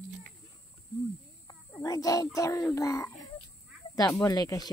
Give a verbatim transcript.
Tak boleh kasih.